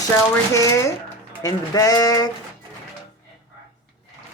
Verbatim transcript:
shower head in the bag.